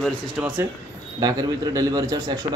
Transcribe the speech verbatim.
System আছে। ঢাকার ভিতরে ডেলিভারি চার্জ একশো টাকা।